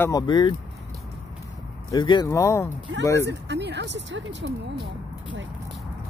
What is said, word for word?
My beard, it's getting long. No, but I, I mean, I was just talking to him normal, like.